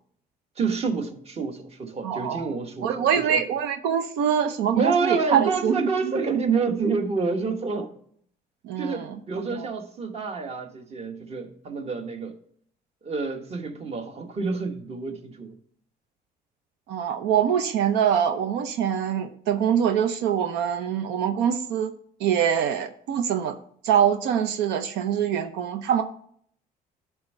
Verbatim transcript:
就事务所，事务所说错了，就是金融事务所。我我以为我以为公司什么公司里开的公司公司肯定没有职业部，我说错了。就是比如说像四大呀这些，就是他们的那个呃咨询部门好像亏了很多，听说。啊、呃，我目前的我目前的工作就是我们我们公司也不怎么招正式的全职员工，他们